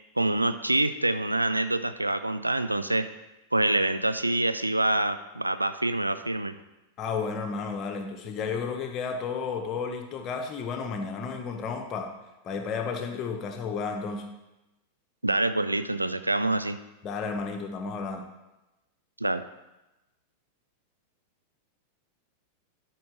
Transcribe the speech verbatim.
como unos chistes, unas anécdotas que va a contar, entonces, pues el evento así, así va, va, va firme, va firme. Ah, bueno, hermano, dale. Entonces ya yo creo que queda todo, todo listo casi. Y bueno, mañana nos encontramos para ir para allá para el centro y buscar esa jugada entonces. Dale, pues listo, entonces quedamos así. Dale, hermanito, estamos hablando. Dale.